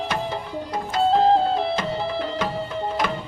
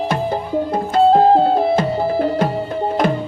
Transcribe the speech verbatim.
(no speech)